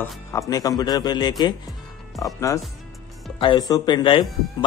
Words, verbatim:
अपने कंप्यूटर पे लेके अपना आईएसओ पेन ड्राइव